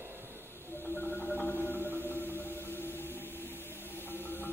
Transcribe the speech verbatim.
(no speech)